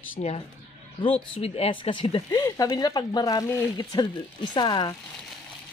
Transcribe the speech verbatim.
niya. Roots with S kasi sabi nila pag marami higit sa isa